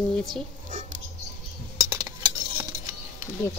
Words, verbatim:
নিয়েছি। দিয়ে